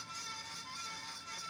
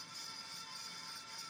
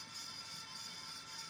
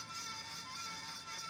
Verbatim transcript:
(no speech)